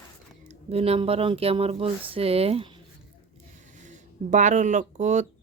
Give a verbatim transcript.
দুই নাম্বার অঙ্কে আমার বলছে বারো লক্ষ